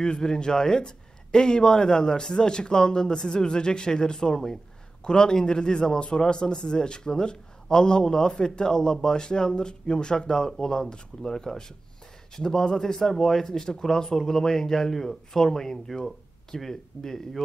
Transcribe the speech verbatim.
yüz birinci ayet. Ey iman edenler, size açıklandığında sizi üzecek şeyleri sormayın. Kur'an indirildiği zaman sorarsanız size açıklanır. Allah onu affetti. Allah bağışlayandır, yumuşak olandır kullara karşı. Şimdi bazı ateistler bu ayetin işte Kur'an sorgulamayı engelliyor, sormayın diyor gibi bir yorum